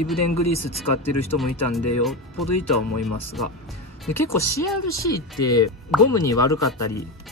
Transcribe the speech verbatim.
リブデングリース使ってる人もいたんで、よっぽどいいとは思いますが。で結構 シーアールシー ってゴムに悪かったり